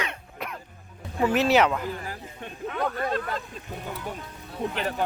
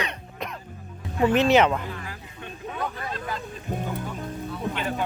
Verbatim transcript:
มันมีเนี่ยวะ